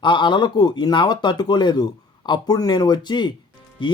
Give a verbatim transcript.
ఆ అలలకు ఈ నావ తట్టుకోలేదు. అప్పుడు నేను వచ్చి